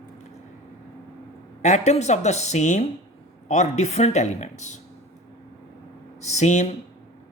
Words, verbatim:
atoms of the same or different elements, same